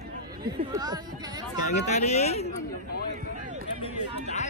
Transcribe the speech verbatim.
Sekarang kita ni